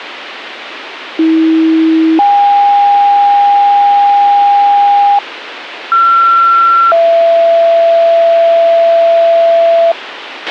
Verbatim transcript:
(no speech)